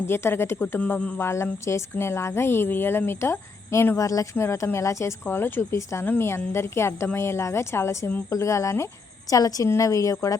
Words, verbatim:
మధ్యతరగతి కుటుంబం వాళ్ళం చేసుకునేలాగా ఈ వీడియోలో మీతో నేను వరలక్ష్మి వ్రతం ఎలా చేసుకోవాలో చూపిస్తాను. మీ అందరికీ అర్థమయ్యేలాగా చాలా సింపుల్గా, అలానే చాలా చిన్న వీడియో కూడా